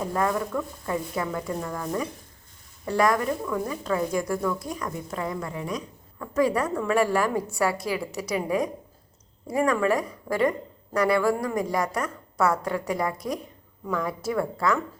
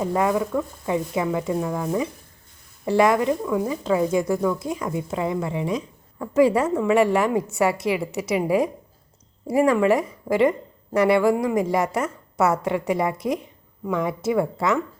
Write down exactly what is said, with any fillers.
എല്ലാവർക്കും കഴിക്കാൻ പറ്റുന്നതാണ്. എല്ലാവരും ഒന്ന് ട്രൈ ചെയ്ത് നോക്കി അഭിപ്രായം പറയണേ. അപ്പോൾ ഇതാ നമ്മളെല്ലാം മിക്സാക്കി എടുത്തിട്ടുണ്ട്. ഇനി നമ്മൾ ഒരു നനവൊന്നുമില്ലാത്ത പാത്രത്തിലാക്കി മാറ്റി വെക്കാം.